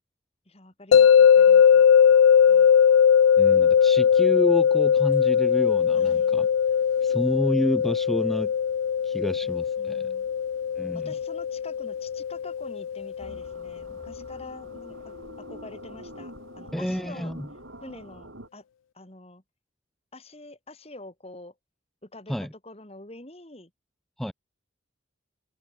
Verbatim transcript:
いや、わかりますわかります。はい。うん、なんか地球をこう感じれるような、なんか、そういう場所な気がしますね。うん。私その近くのチチカカ湖に行ってみたいですね。昔からなんあ憧れてました。あの足をええ船のああの足足をこう浮かべはい、たところの上にはい。